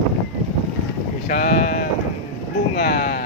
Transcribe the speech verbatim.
Isang bunga.